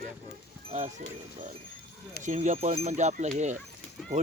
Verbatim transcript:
असं बरं. शिंगे पण म्हणजे आपलं हे